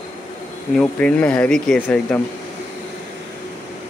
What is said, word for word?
New print में heavy case है एकदम।